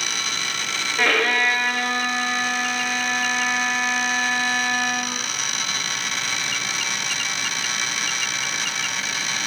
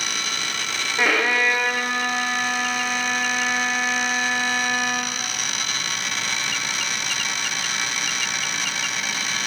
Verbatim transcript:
(no speech)